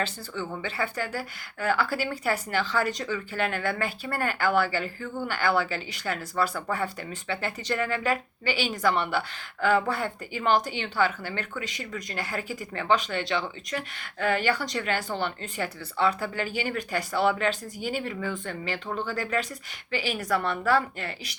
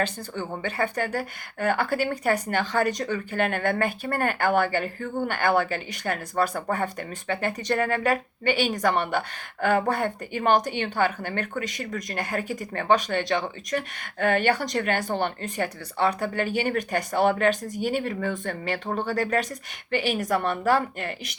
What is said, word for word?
uyğun bir həftədir. Akademik təhsillə, xarici ölkələrlə və məhkəmə ilə əlaqəli, hüquqla əlaqəli işləriniz varsa, bu həftə müsbət nəticələnə bilər və eyni zamanda bu həftə iyirmi altı iyun tarixində Merkuri Şir bürcünə hərəkət etməyə başlayacağı üçün yaxın çevrənizdə olan ünsiyyətiniz arta bilər, yeni bir təhsil ala bilərsiniz, yeni bir mövzuya mentorluq edə bilərsiniz və eyni zamanda iş